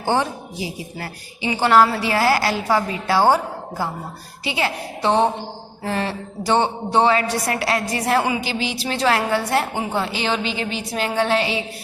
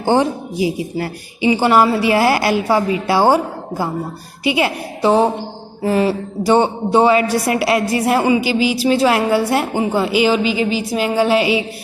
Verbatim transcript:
और ये कितना है, इनको नाम दिया है अल्फा, बीटा और गामा। ठीक है, तो जो दो एडजेसेंट एजेस हैं उनके बीच में जो एंगल्स हैं उनको, ए और बी के बीच में एंगल है एक,